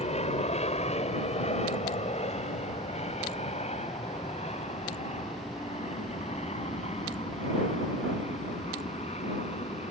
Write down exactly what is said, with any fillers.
(no speech)